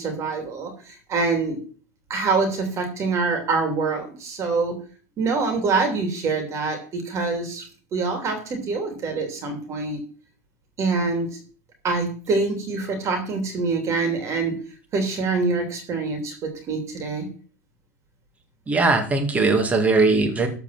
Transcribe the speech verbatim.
survival and how it's affecting our, our world. So, no, I'm glad you shared that because we all have to deal with it at some point. And I thank you for talking to me again and for sharing your experience with me today. Yeah, thank you. It was a very, very